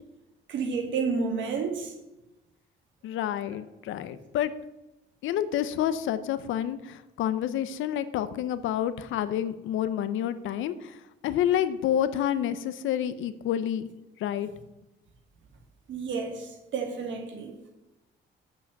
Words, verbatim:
Creating moments. Right, right. But you know, this was such a fun conversation, like talking about having more money or time. I feel like both are necessary equally, right? Yes, definitely.